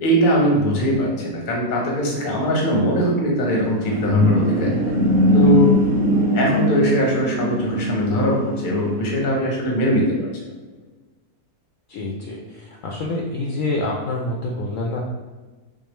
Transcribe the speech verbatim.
এইটা আমি বুঝেই পাচ্ছি না। কারণ তাদের কাছ থেকে আমার আসলে মনে হয়নি তারা এরকম চিন্তাভাবনার অধিকারী। তো এখন তো এসে আসলে সবার চোখের সামনে ধরা পড়ছে এবং বিষয়টা আমি আসলে মেনে নিতে পারছি না। জি, জি। আসলে এই যে আপনার মধ্যে বললেন না